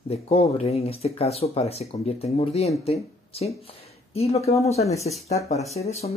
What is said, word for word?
de cobre, en este caso, para que se convierta en mordiente, ¿sí? Y lo que vamos a necesitar para hacer eso